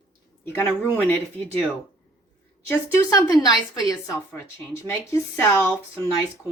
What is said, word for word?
You're going to ruin it if you do. Just do something nice for yourself for a change. Make yourself some nice